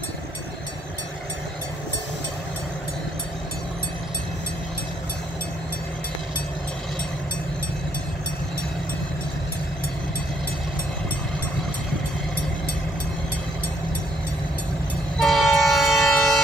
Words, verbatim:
(no speech)